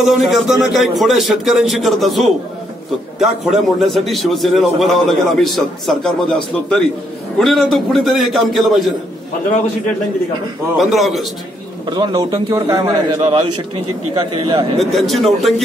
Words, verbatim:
करताना काही खोड्या शेतकऱ्यांशी करत असू तर त्या खोड्या मोडण्यासाठी शिवसेनेला उभं राहावं लागेल. आम्ही सरकारमध्ये असलो तरी कुणी ना तो कुणीतरी हे काम केलं पाहिजे ना. पंधरा ऑगस्ट डेडलाईन दिली का पंधरा ऑगस्ट. नौटंकीवर काय म्हणायचं? राजू शेट्टींची टीका केलेली आहे. त्यांची नौटंकी